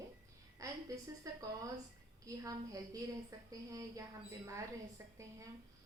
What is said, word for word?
And this is the cause कि हम healthy रह सकते हैं या हम बीमार रह सकते हैं।